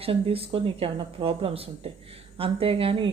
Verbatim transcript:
action తీసుకొని నీకు ఏమైనా ప్రాబ్లమ్స్ ఉంటాయి, అంతేగాని